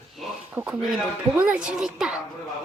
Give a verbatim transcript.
코코미는 복을 줄 수 있다.